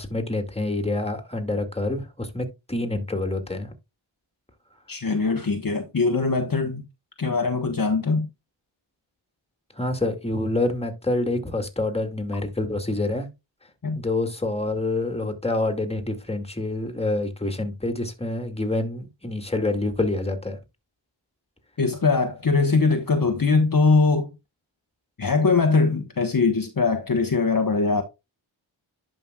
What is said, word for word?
Approximate लेते हैं area under a curve, उसमें तीन इंटरवल होते हैं। चलिए ठीक है, यूलर मेथड के बारे में कुछ जानते हो? हाँ सर, यूलर मेथड एक फर्स्ट ऑर्डर न्यूमेरिकल प्रोसीजर है जो सॉल्व होता है ऑर्डिनरी डिफरेंशियल इक्वेशन पे, जिसमें गिवन इनिशियल वैल्यू को लिया जाता है। इस पे एक्यूरेसी की दिक्कत होती है तो है कोई मेथड ऐसी जिस पे एक्यूरेसी वगैरह बढ़ जाए?